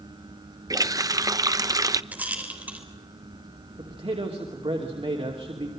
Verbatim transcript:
The potatoes that the bread is made of should be